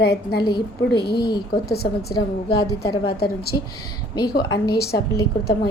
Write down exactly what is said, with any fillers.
ప్రయత్నాలు ఇప్పుడు ఈ కొత్త సంవత్సరం ఉగాది తర్వాత నుంచి మీకు అన్నీ సఫలీకృతం